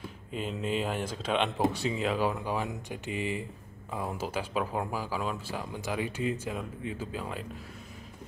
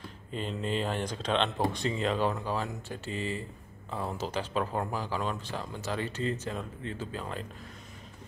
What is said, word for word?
Ini hanya sekedar unboxing ya kawan-kawan. Jadi uh, untuk tes performa kawan-kawan bisa mencari di channel YouTube yang lain.